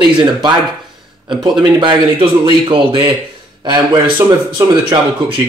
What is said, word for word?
these in a bag and put them in the bag, and it doesn't leak all day. Um, whereas some of some of the travel cups you